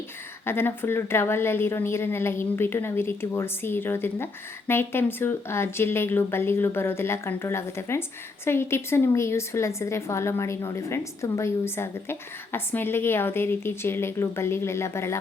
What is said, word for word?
ಅದನ್ನು ಫುಲ್ಲು ಡ್ರವಲ್ಲಲ್ಲಿರೋ ನೀರನ್ನೆಲ್ಲ ಹಿಂಡ್ಬಿಟ್ಟು ನಾವು ಈ ರೀತಿ ಒರೆಸಿ ಇರೋದ್ರಿಂದ ನೈಟ್ ಟೈಮ್ಸು ಜಿಲ್ಲೆಗಳು ಬಲ್ಲಿಗಳು ಬರೋದೆಲ್ಲ ಕಂಟ್ರೋಲ್ ಆಗುತ್ತೆ ಫ್ರೆಂಡ್ಸ್. ಸೊ ಈ ಟಿಪ್ಸು ನಿಮಗೆ ಯೂಸ್ಫುಲ್ ಅನಿಸಿದ್ರೆ ಫಾಲೋ ಮಾಡಿ ನೋಡಿ ಫ್ರೆಂಡ್ಸ್, ತುಂಬ ಯೂಸ್ ಆಗುತ್ತೆ. ಆ ಸ್ಮೆಲ್ಲಿಗೆ ಯಾವುದೇ ರೀತಿ ಜಿರಳೆಗಳು ಬಲ್ಲಿಗಳೆಲ್ಲ ಬರಲ್ಲ.